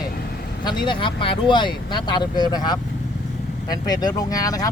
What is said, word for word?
คันนี้นะครับมาด้วยหน้าตาเดิมๆนะครับแผ่นเพจเดิมโรงงานนะครับ